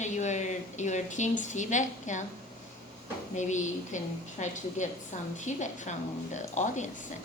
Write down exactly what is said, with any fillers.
Your your team's feedback, yeah. Maybe you can try to get some feedback from the audience.